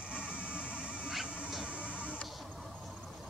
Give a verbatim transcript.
(no speech)